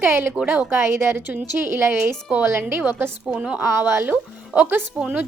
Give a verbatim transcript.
మిరపకాయలు కూడా ఒక ఐదారు చుంచి ఇలా వేసుకోవాలండి. ఒక స్పూను ఆవాలు, ఒక స్పూను